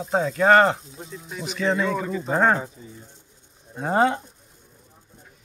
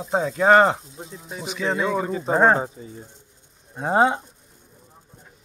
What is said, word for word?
पता है क्या उसके नहीं चाहिए।